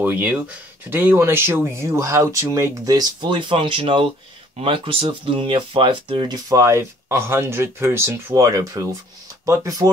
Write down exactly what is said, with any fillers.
For you. Today I want to show you how to make this fully functional Microsoft Lumia five thirty-five one hundred percent waterproof. But before